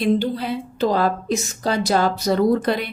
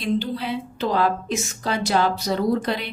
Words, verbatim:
हिंदू हैं तो आप इसका जाप ज़रूर करें।